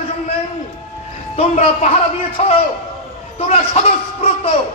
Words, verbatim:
তোমরা পাহারা দিয়েছ, তোমরা স্বতঃস্ফূর্ত